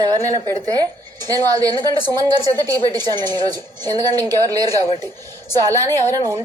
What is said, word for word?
ఎవరినైనా పెడితే నేను వాళ్ళు ఎందుకంటే సుమన్ గారి చేత టీ పెట్టించాను నేను ఈరోజు, ఎందుకంటే ఇంకెవరు లేరు కాబట్టి. సో అలానే ఎవరైనా